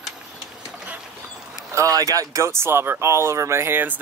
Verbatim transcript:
Oh, I got goat slobber all over my hands.